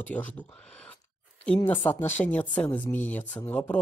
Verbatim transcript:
я жду. Именно соотношение цен, изменения цены. Вопрос